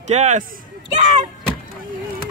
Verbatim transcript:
Guess. Guess.